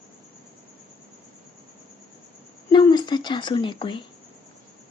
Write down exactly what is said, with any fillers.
နောက်မဆက်ချဆိုနဲ့ကွယ်